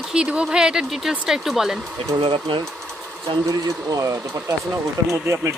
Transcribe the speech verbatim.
কি দেব ভাই, এটা ডিটেইলসটা একটু বলেন। এটা হলো আপনার চান্দুরি যে দোপাট্টা আছে না, ওটার মধ্যে আপনি